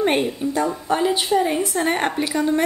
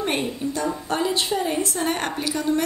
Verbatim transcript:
meio. Então, olha a diferença, né? Aplicando